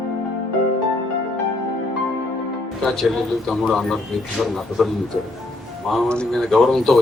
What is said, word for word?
చెల్లెలు తమ్ముడు అందరు అభినందించారు. మామూలు మీద గౌరవంతో